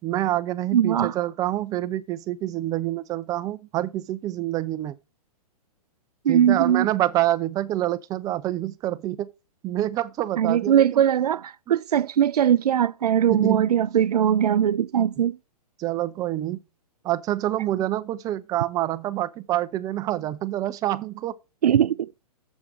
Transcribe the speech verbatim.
मैं आगे नहीं पीछे वाह। चलता हूँ, फिर भी किसी की जिंदगी में चलता हूँ, हर किसी की जिंदगी में। ठीक है, और हम्म। मैंने बताया भी था कि लड़कियां ज्यादा यूज करती है, मेकअप तो बता अरे दिया तो मेरे को लेकिन। लगा कुछ सच में चल के आता है, रोबोट या फिर डॉग या फिर कुछ ऐसे। चलो कोई नहीं। अच्छा चलो, मुझे ना कुछ काम आ रहा था, बाकी पार्टी देने आ जाना जरा शाम को।